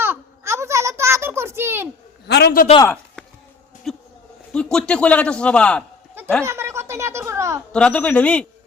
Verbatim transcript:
আবু জাহেল তো আদর করছিন হারামজাদা তুই কইতে কই লাগাইছস সবার তুমি আমারে কত নি আদর করো তোর আদর কই নেবি